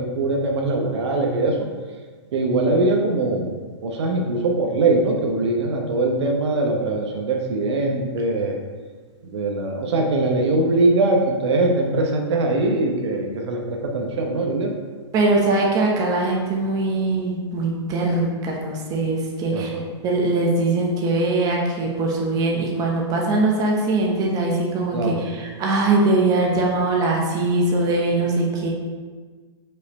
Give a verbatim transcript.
cubre temas laborales y eso, que igual había como cosas incluso por ley, ¿no? Que obligan a todo el tema de la prevención de accidentes, de la, o sea, que la ley obliga a que ustedes estén presentes ahí y que, que se les preste atención, ¿no, Julia? Pero sabe que acá la gente es muy, muy terca, no sé, es que Ajá. le- les dicen que vea, que por su bien, y cuando pasan los accidentes, ahí sí como que, Claro. ay, debía haber llamado a la CIS o debe no sé qué.